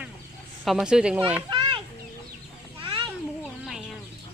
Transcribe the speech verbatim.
เขามาซื้อจากหน่วย